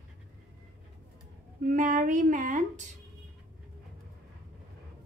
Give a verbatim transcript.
merriment,